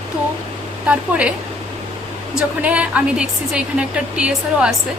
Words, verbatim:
তো তারপরে যখন আমি দেখছি যে এখানে একটা টিএসআরও আছে,